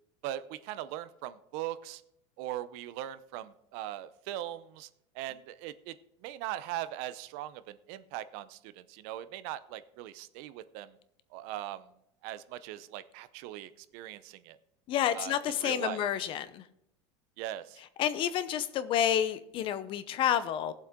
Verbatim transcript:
but we kind of learn from books or we learn from uh, films, and it, it may not have as strong of an impact on students. You know, it may not like really stay with them um, as much as like actually experiencing it. Yeah, it's uh, not the same immersion. Yes. And even just the way, you know, we travel,